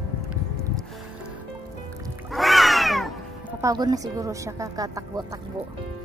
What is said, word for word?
Papagod na siguro siya kakatakbo-takbo.